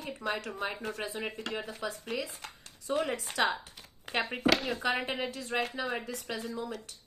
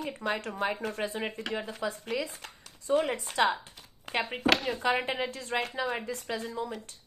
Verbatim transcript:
It might or might not resonate with you at the first place. So let's start. Capricorn, your current energies right now at this present moment.